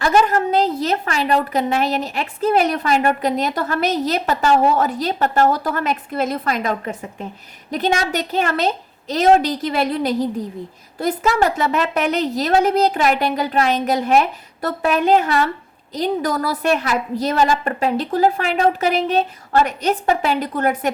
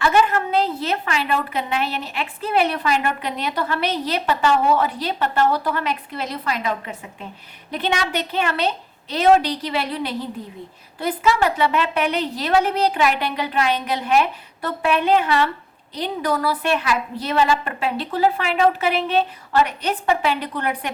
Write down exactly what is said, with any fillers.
अगर हमने ये फाइंड आउट करना है यानी x की वैल्यू फाइंड आउट करनी है तो हमें ये पता हो और ये पता हो तो हम x की वैल्यू फाइंड आउट कर सकते हैं। लेकिन आप देखें हमें a और d की वैल्यू नहीं दी हुई, तो इसका मतलब है पहले ये वाली भी एक राइट एंगल ट्राइंगल है, तो पहले हम इन दोनों से ये वाला परपेंडिकुलर फाइंड आउट करेंगे और इस परपेंडिकुलर से